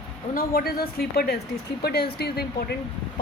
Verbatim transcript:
Now what is the sleeper density? Sleeper density is the important